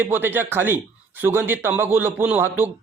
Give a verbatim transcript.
पोत्याच्या खाली सुगंधित तंबाखू लपवून वाहतूक